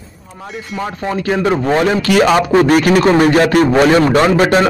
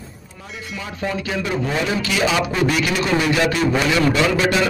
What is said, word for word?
हमारे स्मार्टफोन के अंदर वॉल्यूम की आपको देखने को मिल जाती है वॉल्यूम डाउन बटन